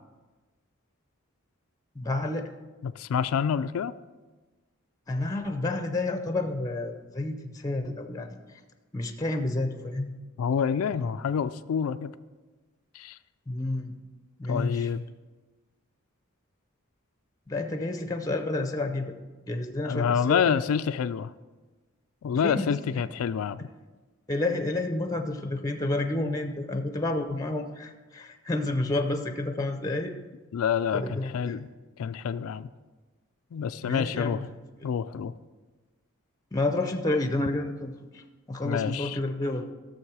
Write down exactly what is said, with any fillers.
بعل. ما تسمعش عنه قبل كده؟ انا اعرف بعل ده يعتبر آه، زي تمثال او يعني مش كائن بذاته، فاهم. هو إله، هو حاجة أسطورة كده. مم. ماشي. طيب لا انت جاهز لي كام سؤال بدل اسئله عجيبه، جهز لنا شويه أنا اسئله والله كده. أسئلتي حلوة، والله أسئلتي كانت حلوة يا عم. اله اله المتعه الفضيحين، طب انا اجيبه منين ده؟ انا كنت بعبط معاهم. هنزل مشوار بس كده خمس دقايق. لا لا كان وأجيبهم حلو، تاني. كان حلو يا عم. بس ماشي ماشي، يا عم. روح روح روح. ما تروحش انت بعيد، انا رجعت اخلص مشوار ماشي. كده البيض.